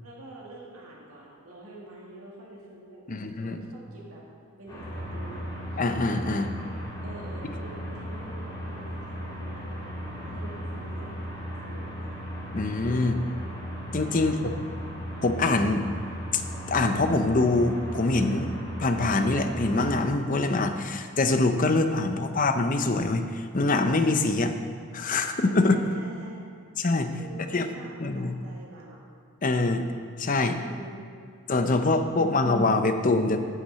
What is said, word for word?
แล้วก็เริ่มอ่านก่อนรอให้มันมาเยอะค่อยไปซื้ออืมอืมชอบกินแบบเป็นจานอ่าอ่าอ่าเอออืมจริงๆผมผมอ่านอ่านเพราะผมดูผมเห็นผ่านๆนี่แหละเห็นมังงะผมก็เลยมาอ่านแต่สรุปก็เลิกอ่านเพราะภาพมันไม่สวยเว้ยมังงะไม่มีสีอ่ะ ใช่ใช่ใช่แต่เทียบภาพอืม มันอาจจะหนาเออใช่ส่วนส่วนพวกพวกมังฮวาเว็บตูนจะ